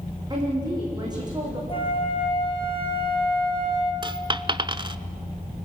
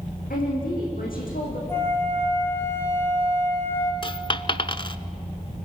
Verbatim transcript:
And indeed, when she told the